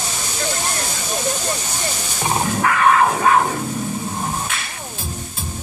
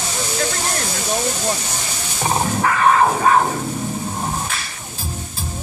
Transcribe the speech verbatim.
Every game, there's always one.